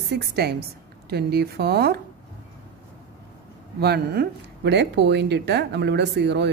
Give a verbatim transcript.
six times twenty-four one. ഇവിടെ point ഇട്ട് നമ്മൾ ഇവിടെ zero